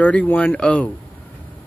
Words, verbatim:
thirty-one O.